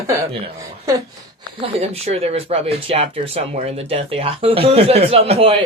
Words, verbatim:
you know. I'm sure there was probably a chapter somewhere in the Deathly Hallows at some point.